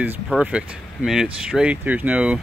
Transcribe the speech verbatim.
It's perfect. I mean, it's straight. There's no